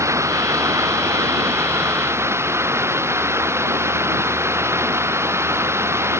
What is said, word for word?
(no speech)